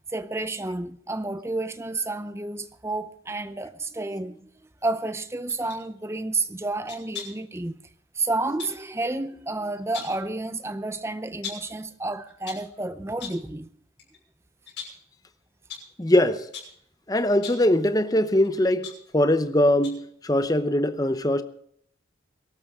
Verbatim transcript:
Separation, a motivational song gives hope and strength. A festive song brings joy and unity. Songs help uh, the audience understand the emotions of character more deeply. Yes, and also the international films like Forrest Gump, Shawshank, Red- uh,